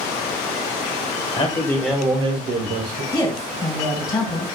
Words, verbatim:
After the Anne Womack did this. Yes, and the other temple.